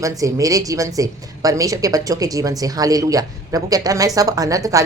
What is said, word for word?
जीवन से, मेरे जीवन से, परमेश्वर के बच्चों के जीवन से। हालेलुया। प्रभु कहता है मैं सब अनर्थकारी